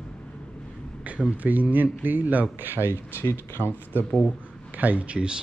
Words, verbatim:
Conveniently located comfortable cages.